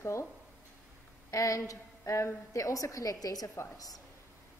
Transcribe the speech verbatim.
And um, they also collect data for us.